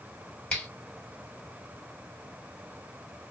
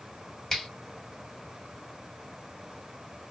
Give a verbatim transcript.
(no speech)